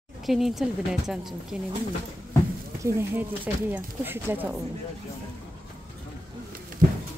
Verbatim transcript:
كاينين حتى البنات هانتوما كاينين منه. كاينه هذه حتى هي كلشي ثلاثة اورو.